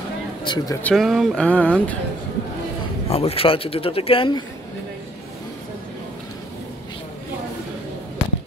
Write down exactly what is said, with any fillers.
to the tomb, and I will try to do that again.